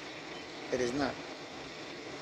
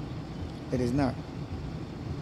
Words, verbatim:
It is not.